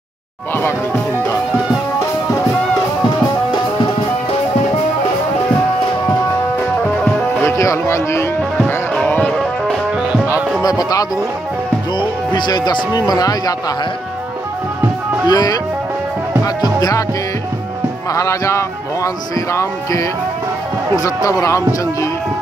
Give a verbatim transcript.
Bawa Kunda. देखिए हनुमान जी हैं और आपको मैं बता दूं जो विजयदशमी मनाया जाता है ये अयोध्या के महाराजा भगवान श्री राम के पुरुषोत्तम रामचंद्र जी